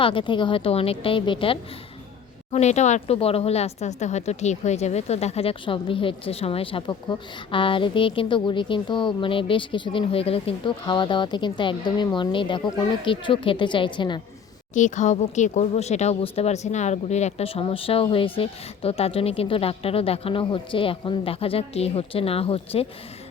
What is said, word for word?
আগে থেকে হয়তো অনেকটাই বেটার। এখন এটাও একটু বড় হলে আস্তে আস্তে হয়তো ঠিক হয়ে যাবে। তো দেখা যাক, সবই হচ্ছে সময় সাপেক্ষ। আর এদিকে কিন্তু গুড়ি কিন্তু মানে বেশ কিছুদিন হয়ে গেল কিন্তু খাওয়া দাওয়াতে কিন্তু একদমই মন নেই। দেখো কোনো কিছু খেতে চাইছে না, কী খাওয়াবো কী করবো সেটাও বুঝতে পারছি না। আর গুড়ির একটা সমস্যাও হয়েছে, তো তার জন্য কিন্তু ডাক্তারও দেখানো হচ্ছে। এখন দেখা যাক কী হচ্ছে না হচ্ছে।